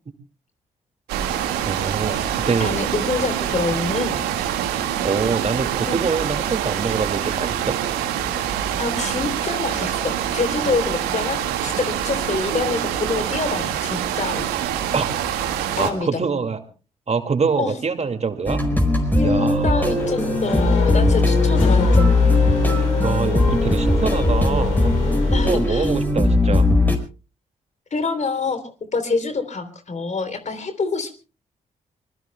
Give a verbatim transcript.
어, 아, 네. 오븐살도 들어있네. 어, 나는 고등어는 한 번도 안 먹어봤는데 맛있어? 아, 진짜 맛있어. 제주도에서 먹잖아? 진짜 미쳤어. 입안에서 고등어 뛰어나. 진짜. 아, 안 믿어. 고등어가, 아, 고등어가 어, 뛰어다닐 정도야? 이야, 진짜 미쳤어. 나 진짜 추천해, 완전. 와, 이거 되게 신선하다. 한번 먹어보고 싶다, 진짜. 그러면 오빠 제주도 가서 약간 해보고 싶